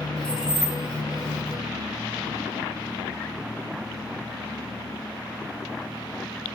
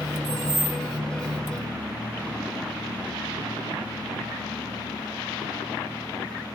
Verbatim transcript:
(no speech)